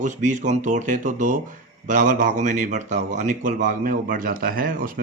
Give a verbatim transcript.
उस बीज को हम तोड़ते हैं तो दो बराबर भागों में नहीं बढ़ता, वो अनइक्वल भाग में वो बढ़ जाता है, उसमें